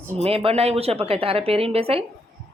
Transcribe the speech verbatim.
મેં બનાવ્યું છે પણ કંઈ તારે પહેરીને બેસાય.